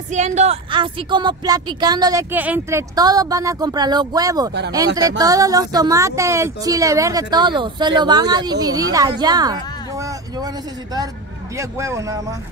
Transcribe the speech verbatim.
Haciendo así como platicando de que entre todos van a comprar los huevos, no entre todos los tomates, el chile verde, todo, se lo van a dividir allá. Yo voy a, yo voy a necesitar diez huevos nada más.